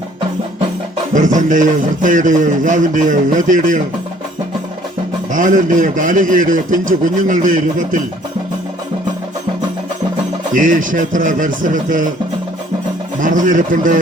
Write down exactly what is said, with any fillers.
വൃദ്ധന്റെയോ വൃദ്ധയുടെയോ യുവാവിന്റെയോ യുവതിയുടെയോ ബാലന്റെയോ ബാലികയുടെയോ പിഞ്ചു കുഞ്ഞുങ്ങളുടെയോ രൂപത്തിൽ ഈ ക്ഷേത്ര പരിസരത്ത് മറഞ്ഞിരിപ്പുണ്ട്